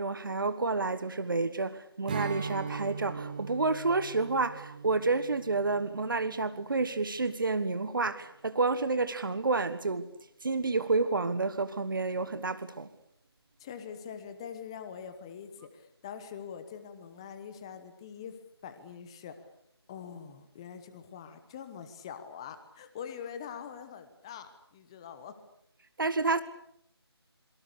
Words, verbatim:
我还要过来就是围着蒙娜丽莎拍照。不过说实话，我真是觉得蒙娜丽莎不愧是世界名画，它光是那个场馆就金碧辉煌的，和旁边有很大不同。确实确实，但是让我也回忆起当时我见到蒙娜丽莎的第一反应是，哦，原来这个画这么小啊，我以为它会很大，你知道吗？但是它